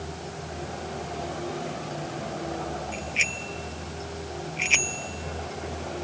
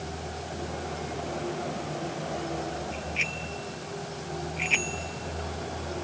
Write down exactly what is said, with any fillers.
(no speech)